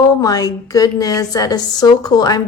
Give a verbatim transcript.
Oh my goodness, that is so cool. I'm